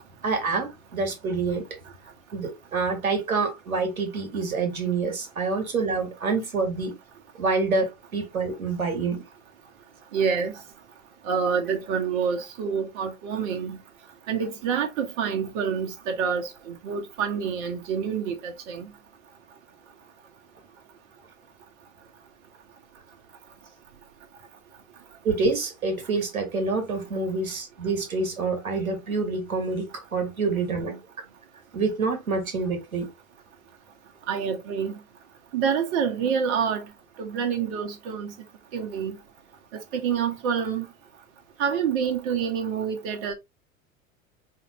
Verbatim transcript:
I have. That's brilliant. The, uh, Taika Waititi is a genius. I also loved Hunt for the Wilder People by him. Yes, uh, that one was so heartwarming. And it's rare to find films that are s- both funny and genuinely touching. It is. It feels like a lot of movies these days are either purely comedic or purely dramatic, with not much in between. I agree. There is a real art to blending those tones effectively. Uh, Speaking of film, have you been to any movie theater?